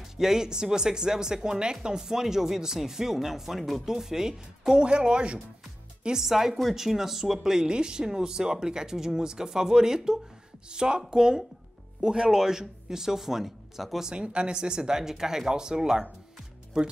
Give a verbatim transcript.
E aí, se você quiser, você conecta um fone de ouvido sem fio, né, um fone Bluetooth aí, com o relógio. E sai curtindo a sua playlist no seu aplicativo de música favorito, só com o relógio e o seu fone, sacou? Sem a necessidade de carregar o celular. Porque